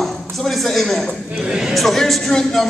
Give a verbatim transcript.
Somebody say amen. Amen. So here's truth number